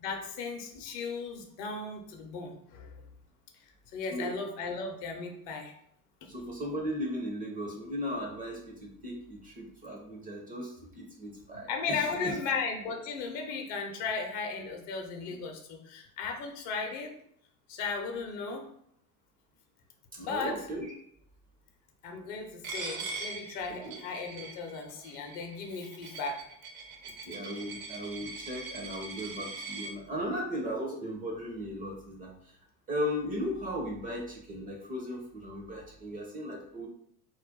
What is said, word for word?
that sends chills down to the bone. So yes, I So, love I love their meat pie. so for somebody living in Lagos, would you now advise me to take a trip to Abuja just to eat meat pie? I mean, I wouldn't mind, but you know, maybe you can try high end hotels in Lagos too. I haven't tried it, so I wouldn't know. Oh, But okay. I'm going to say maybe try high end hotels and see, and then give me feedback. Okay, I will, I will check and I will get back to you. on that. Another thing that's also been bothering me a lot is that, um, you know how we buy chicken, like frozen food, and we buy chicken. We are seeing that, oh,